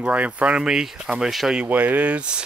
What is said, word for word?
Right in front of me, I'm going to show you what it is.